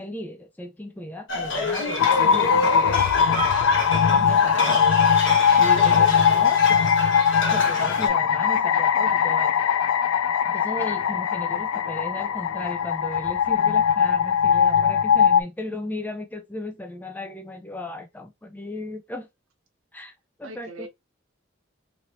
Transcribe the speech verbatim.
Lead setting to ya. Entonces, como que yo les taparé al contrario, cuando él le sirve la carne, así le da para que se alimente, él lo mira, a mí que se me sale una lágrima, y yo, ay, tan bonito. Ay, qué